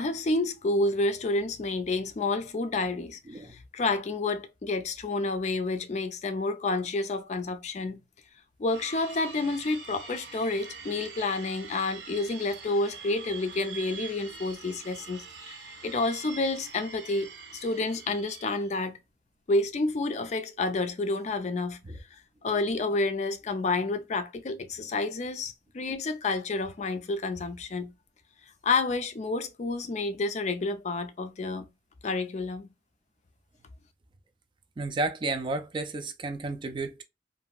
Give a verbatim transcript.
I have seen schools where students maintain small food diaries, tracking what gets thrown away, which makes them more conscious of consumption. Workshops that demonstrate proper storage, meal planning, and using leftovers creatively can really reinforce these lessons. It also builds empathy. Students understand that wasting food affects others who don't have enough. Early awareness combined with practical exercises creates a culture of mindful consumption. I wish more schools made this a regular part of their curriculum. Exactly, and workplaces can contribute